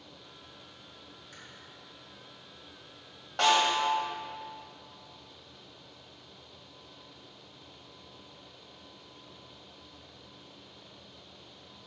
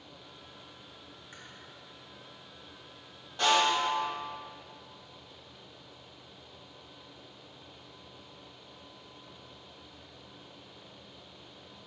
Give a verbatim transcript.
(no speech)